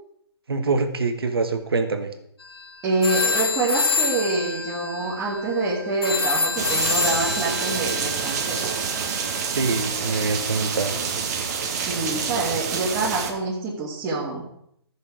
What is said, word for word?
¿Por qué? ¿Qué pasó? Cuéntame. Eh, ¿recuerdas que yo antes de este trabajo que tengo daba clases de, de francés? Sí, sí me habías comentado. Y, ¿sabes? Yo trabajaba con una institución.